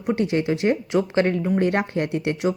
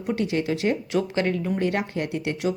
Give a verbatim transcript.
ફૂટી જાય તો જે ચોપ કરેલી ડુંગળી રાખી હતી તે ચોપ